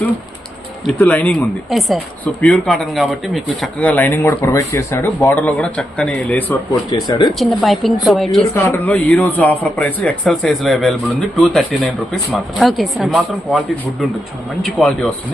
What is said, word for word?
With lining ఉంది. So pure cotton కాబట్టి మీకు చక్కగా లైనింగ్ కూడా ప్రొవైడ్ చేశాడు. బార్డర్ లో కూడా చక్కని లేస్ వర్క్ అవుట్ చేశాడు. చిన్న పైపింగ్ ప్రొవైడ్ చేశాడు. ప్యూర్ కాటన్ లో ఈ రోజు ఆఫర్ ప్రైస్ ఎక్సెల్ సైజ్ లో అవైలబుల్ ఉంది. టూ థర్టీ నైన్ రూపీస్ మాత్రం. ఇది మాత్రం క్వాలిటీ గుడ్ ఉంటుంది, మంచి క్వాలిటీ వస్తుంది.